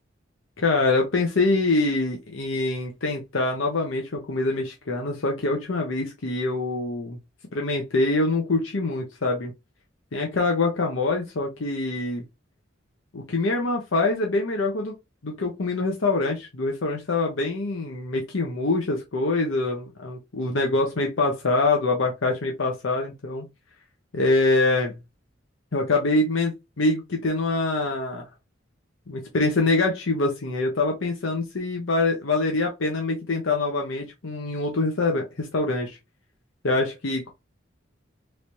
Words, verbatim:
Cara, eu pensei em tentar novamente uma comida mexicana, só que a última vez que eu experimentei eu não curti muito, sabe? Tem aquela guacamole, só que o que minha irmã faz é bem melhor do, do que eu comi no restaurante. Do restaurante tava bem meio que murcha as coisas, os negócios meio passado, o abacate meio passado, então é, eu acabei me- meio que tendo uma uma experiência negativa, assim. Aí eu tava pensando se va- valeria a pena meio que tentar novamente com, em outro restaura- restaurante. Eu acho que.